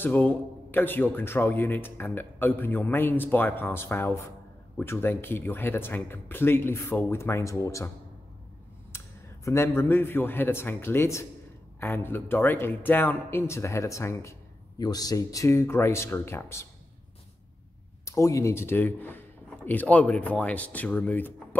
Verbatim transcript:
First of all, go to your control unit and open your mains bypass valve, which will then keep your header tank completely full with mains water. From then, remove your header tank lid and look directly down into the header tank. You'll see two grey screw caps. All you need to do is, I would advise to remove